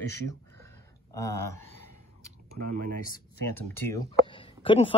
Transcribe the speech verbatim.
issue. Uh, put on my nice Phantom two. Couldn't find